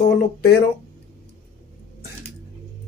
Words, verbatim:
solo, pero